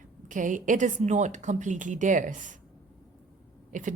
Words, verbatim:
Okay, it is not completely theirs. If it